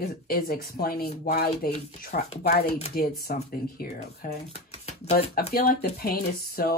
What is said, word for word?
is, is explaining why they try, why they did something here, okay? But I feel like the pain is so